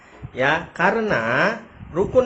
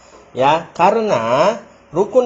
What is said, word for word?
Ya, karena rukun